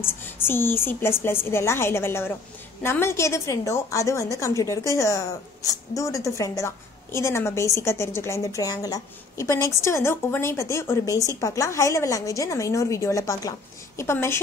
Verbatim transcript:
C, C plus plus இதெல்லாம் high லெவலில் வரும். நம்மளுக்கு எது ஃப்ரெண்டோ அது வந்து கம்ப்யூட்டருக்கு தூரத்து ஃப்ரெண்டு தான். இதை நம்ம பேசிக்காக தெரிஞ்சுக்கலாம் இந்த ட்ரையாங்கிளை. இப்போ நெக்ஸ்ட் வந்து ஒவ்வொன்றையும் பற்றி ஒரு பேசிக் பார்க்கலாம். ஹை லெவல் லாங்குவேஜை நம்ம இன்னொரு வீடியோவில் பார்க்கலாம். இப்போ மெஷர்